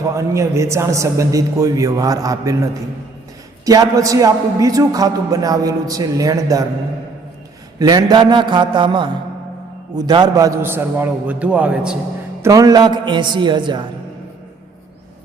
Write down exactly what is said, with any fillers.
અથવા અન્ય વેચાણ સંબંધિત કોઈ વ્યવહાર આપેલ નથી. ત્યાર પછી આપણું બીજું ખાતું બનાવેલું છે લેણદારનું. લેણદારના ખાતામાં ઉધાર બાજુ સરવાળો વધુ આવે છે ત્રણ લાખ એંસી હજાર